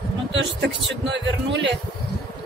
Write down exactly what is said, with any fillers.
Мы тоже так чудно вернули.